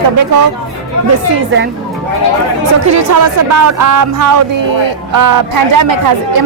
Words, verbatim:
Kabeko this season. So could you tell us about um, how the uh, pandemic has impacted